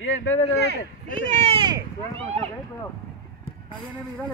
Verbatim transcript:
Bien, vete, vete. Sigue. Cuidado con el choque, cuidado. Ahí viene, mira.